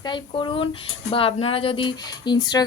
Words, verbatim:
subscribe করুন, বা আপনারা যদি ইনস্টাগ্রাম